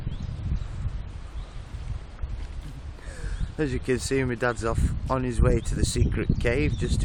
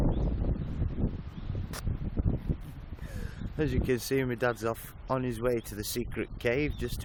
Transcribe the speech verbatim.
As you can see, my dad's off on his way to the secret cave just